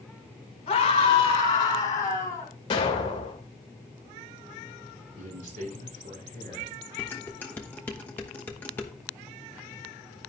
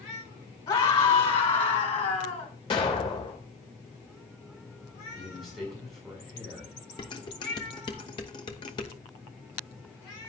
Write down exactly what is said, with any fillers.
Reinstatement for hair.